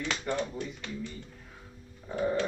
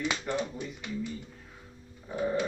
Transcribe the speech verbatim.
Please, God, please give me uh,